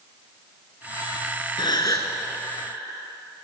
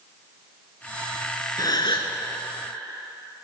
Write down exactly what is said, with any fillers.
(no speech)